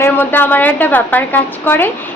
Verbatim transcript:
এর মধ্যে আমার একটা ব্যাপার কাজ করে,